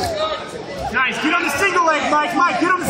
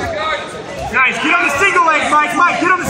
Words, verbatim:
Nice, get on the single leg, Mike. Mike, get on the